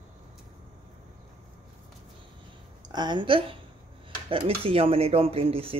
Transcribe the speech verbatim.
And let me see how many dumplings this is.